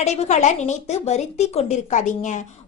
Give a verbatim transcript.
அடைவுகளை நினைத்து வருத்தி கொண்டிருக்காதீங்க.